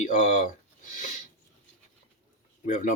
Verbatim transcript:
Uh, we have number